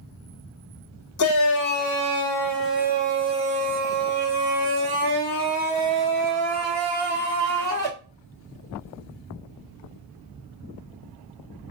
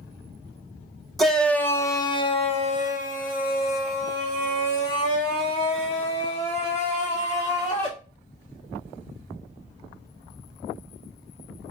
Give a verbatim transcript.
(no speech)